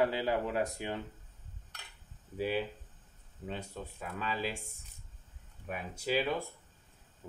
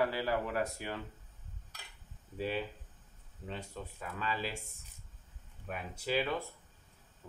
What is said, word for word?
la elaboración de nuestros tamales rancheros